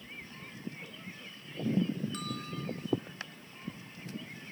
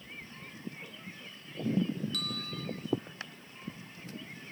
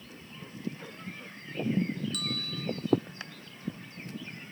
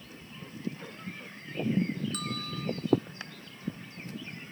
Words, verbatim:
(no speech)